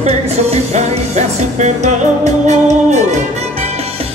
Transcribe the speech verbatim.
Pensa, me trai, peço perdão.